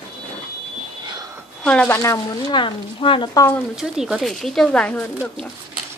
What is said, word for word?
Hoặc là bạn nào muốn làm hoa nó to hơn một chút thì có thể kích thước dài hơn được nhỉ.